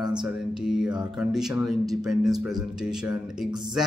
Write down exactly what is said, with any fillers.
uncertainty, uh, conditional independence presentation, exact